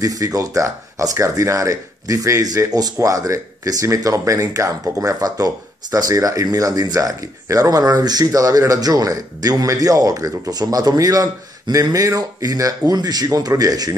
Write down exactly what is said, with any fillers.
difficoltà a scardinare difese o squadre che si mettono bene in campo, come ha fatto stasera il Milan di Inzaghi. E la Roma non è riuscita ad avere ragione di un mediocre, tutto sommato, Milan, nemmeno in undici contro dieci.